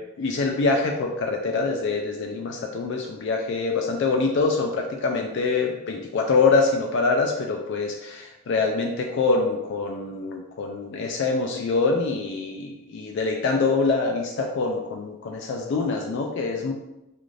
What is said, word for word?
Hice el viaje por carretera desde, desde Lima hasta Tumbes, es un viaje bastante bonito, son prácticamente veinticuatro horas si no pararas, pero pues realmente con, con, con esa emoción y, y deleitando la vista con, con, con esas dunas, ¿no? Que es